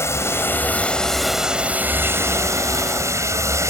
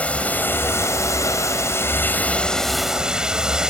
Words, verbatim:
(no speech)